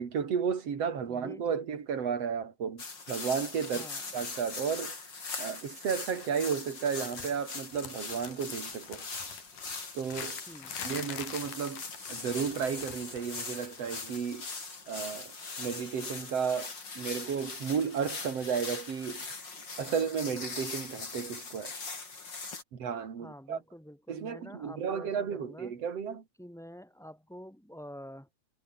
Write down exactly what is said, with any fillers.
क्योंकि वो सीधा भगवान जी, को जी। अचीव करवा रहा है आपको, भगवान के दर हाँ। साथ-साथ और अ, इससे अच्छा क्या ही हो सकता है जहाँ पे आप मतलब भगवान को देख सको। तो हुँ। ये मेरे को मतलब ज़रूर ट्राई करनी चाहिए, मुझे लगता है कि अ, मेडिटेशन का मेरे को मूल अर्थ समझ आएगा कि असल में मेडिटेशन कहते किसको है? ध्यान, हाँ, मुद्रा, बिल्कुल, बिल्कुल। इसमें मैं ना कुछ मुद्रा आपको वगैरह ऐसा भी होती करूँगा है क्या भैया? कि मैं आपको अ